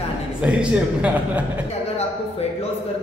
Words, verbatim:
सही शेप में। अगर आपको फैट लॉस करना